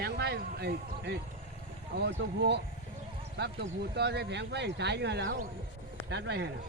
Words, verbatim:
แผงไฟไอ้ไอ้เอาตัวผู้ปั๊บตัวผู้ต่อใส่แผงไฟสายอยู่แล้วตัดไว้ให้